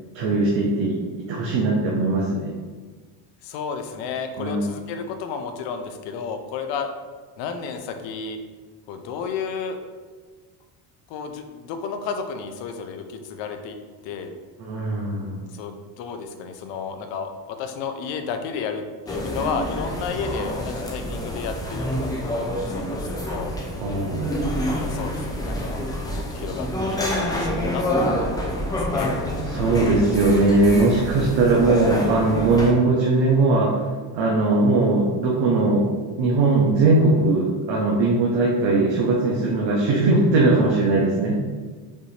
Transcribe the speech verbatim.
共有していっていってほしいなって思いますね。そうですね。これを続けることももちろんですけど、これが何年先、こうどういう、こうどこの家族にそれぞれ受け継がれていって、うん、そうどうですかね。そのなんか私の家だけでやるっていうよりかは、いろんな家で同じタイミングでやってるのがそうですね。広がっていくな。そうですよね。もしかしたらもうあのごねんご、じゅうねんごはあのもうどこの日本全国あのビンゴ大会正月にするのが主流になってるのかもしれないですね。